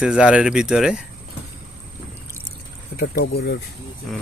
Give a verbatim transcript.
জারের ভিতরে এটা টগরের